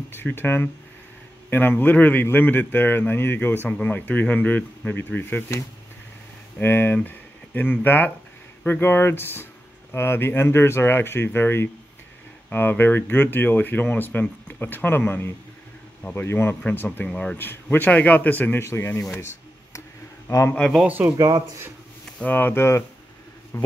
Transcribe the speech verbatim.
two ten, and I'm literally limited there, and I need to go with something like three hundred, maybe three fifty. And in that regards, uh, the Enders are actually very uh, very good deal if you don't want to spend a ton of money, uh, but you want to print something large, which I got this initially anyways. um, I've also got uh, the